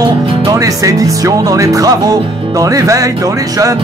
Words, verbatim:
Dans les séditions, dans les travaux, dans l'éveil, dans les jeunes.